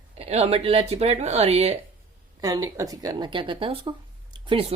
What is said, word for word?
मटर इलायची पलट में, और ये एंडिंग अच्छी करना, क्या कहते हैं उसको, फिनिश।